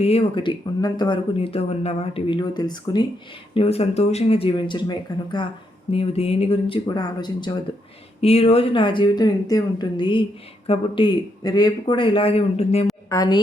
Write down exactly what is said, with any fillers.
ఏ ఒకటి ఉన్నంత వరకు నీతో ఉన్న వాటి విలువ తెలుసుకుని నీవు సంతోషంగా జీవించడమే. కనుక నీవు దేని గురించి కూడా ఆలోచించవద్దు. ఈరోజు నా జీవితం ఇంతే ఉంటుంది కాబట్టి రేపు కూడా ఇలాగే ఉంటుందేమో అని